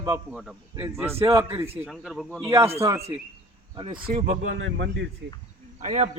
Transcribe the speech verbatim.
બાપુ જે સેવા કરી છે એ આ સ્થળ છે અને શિવ ભગવાનનું મંદિર છે અહીંયા